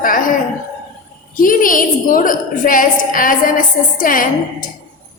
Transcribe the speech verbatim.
है. He needs good rest as an assistant